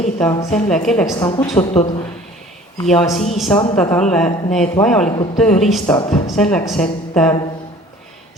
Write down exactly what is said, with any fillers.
selle, kelleks ta on kutsutud ja siis anda talle need vajalikud tööriistad selleks, et